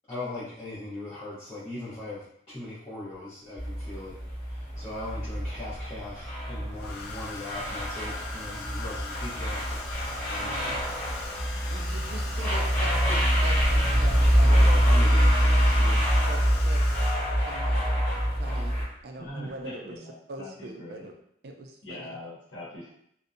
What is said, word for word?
I don't like anything to do with hearts. Like, even if I have too many Oreos, I can feel it. So I only drink half-calf in the morning, one of that, and that's it, and then the rest of the decaf. I don't know whether it was supposed to, but it, it was funny. Yeah, that's coffee.